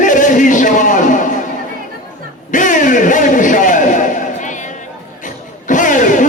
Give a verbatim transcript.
रही शवाल वीर रंग शायर